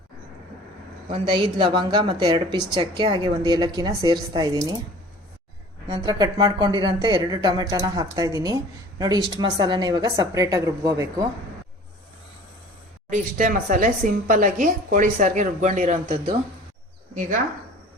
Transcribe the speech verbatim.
ಒಂದು ಐದು ಲವಂಗ ಮತ್ತು ಎರಡು ಪೀಸ್ ಚಕ್ಕೆ ಹಾಗೆ ಒಂದು ಏಲಕ್ಕಿನ ಸೇರಿಸ್ತಾ ಇದ್ದೀನಿ. ನಂತರ ಕಟ್ ಮಾಡ್ಕೊಂಡಿರೋಂಥ ಎರಡು ಟೊಮೆಟೊನ ಹಾಕ್ತಾ ಇದ್ದೀನಿ. ನೋಡಿ, ಇಷ್ಟು ಮಸಾಲೆನ ಇವಾಗ ಸಪ್ರೇಟಾಗಿ ರುಬ್ಕೋಬೇಕು. ನೋಡಿ, ಇಷ್ಟೇ ಮಸಾಲೆ ಸಿಂಪಲ್ಲಾಗಿ ಕೋಳಿ ಸಾರಿಗೆ ರುಬ್ಕೊಂಡಿರೋಂಥದ್ದು. ಈಗ